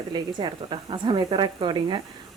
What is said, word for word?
ഇതിലേക്ക് ചേർത്തു കേട്ടോ. ആ സമയത്ത് റെക്കോർഡിങ്